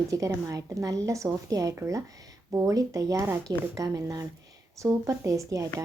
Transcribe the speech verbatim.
രുചികരമായിട്ട് നല്ല സോഫ്റ്റി ആയിട്ടുള്ള ബോളി തയ്യാറാക്കിയെടുക്കാമെന്നാണ്. സൂപ്പർ ടേസ്റ്റി ആയിട്ടാണ്